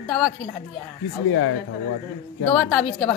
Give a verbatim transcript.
दवा खिला दिया है। किस लिए आया था वो आदमी? दवा ताबीज के